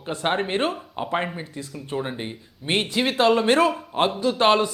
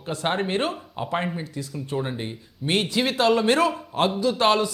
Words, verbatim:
ఒక్కసారి మీరు అపాయింట్మెంట్ తీసుకుని చూడండి, మీ జీవితాల్లో మీరు అద్భుతాలు